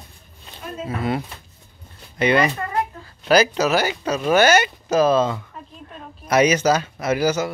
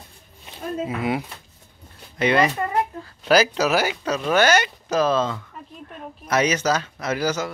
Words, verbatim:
Uh-huh. Ahí ve. Recto, recto. Recto, recto. Aquí, pero aquí. Ahí está. Abrí los ojos.